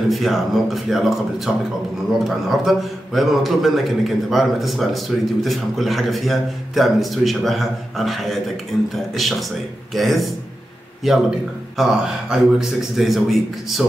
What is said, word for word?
فيها عن موقف ليه علاقه بالتوبيك او بالموضوع بتاع النهارده، وهيبقى مطلوب منك انك انت بعد ما تسمع الستوري دي وتفهم كل حاجه فيها تعمل ستوري شبهها عن حياتك انت الشخصيه. جاهز؟ يلا بينا. اه I work six days a week so